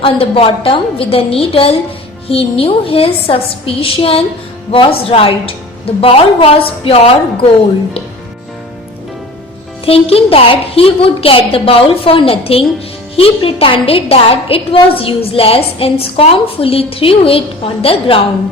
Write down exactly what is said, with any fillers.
on the bottom with a needle, he knew his suspicion was right. The ball was pure gold. Thinking that he would get the ball for nothing, he pretended that it was useless and scornfully threw it on the ground.